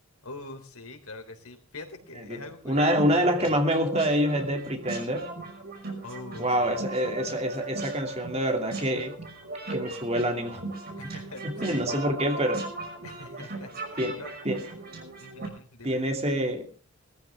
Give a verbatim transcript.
Uh, sí, claro que sí. Fíjate que es algo Una, de- curioso. una de las que más me gusta de ellos es de Pretender. Uh, Wow, sí. esa, esa, esa, esa canción de verdad que, que me sube el ánimo. No sé Sí. por qué, pero tiene, No, tiene, dime. tiene ese,